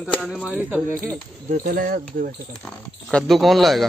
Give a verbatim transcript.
कद्दू कौन लाएगा?